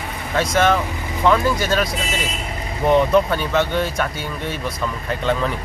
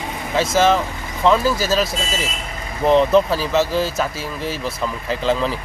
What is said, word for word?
kaisa founding general secretary bo dopha ni bagui chating gui bo samung khai kalangmani.